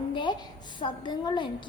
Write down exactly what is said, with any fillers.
എൻ്റെ ശബ്ദങ്ങൾ എനിക്ക്